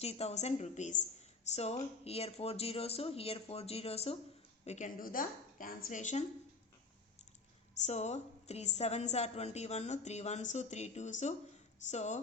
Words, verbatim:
three thousand rupees. So here four zeros, so here four zeros, so we can do the cancellation. So three sevens are twenty-one, three ones, three twos, so